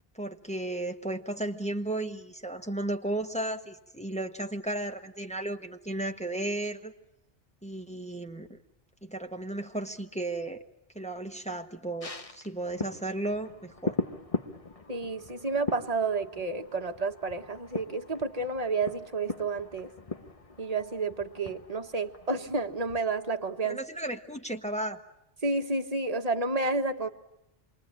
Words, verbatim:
porque después pasa el tiempo y se van sumando cosas y, y lo echas en cara de repente en algo que no tiene nada que ver y, y te recomiendo mejor sí que, que lo hables ya, tipo, si podés hacerlo, mejor. Sí, sí, sí me ha pasado de que con otras parejas, así de que es que ¿por qué no me habías dicho esto antes? Y yo así de porque, no sé, o sea, no me das la Pero no confianza. siento que me escuches, capaz. Sí, sí, sí, o sea, no me das esa confianza.